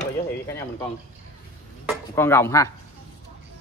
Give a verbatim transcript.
Và giới thiệu với cả nhà mình còn con rồng ha.